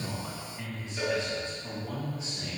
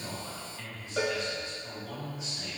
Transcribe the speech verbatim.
thought and his essence are one and the same.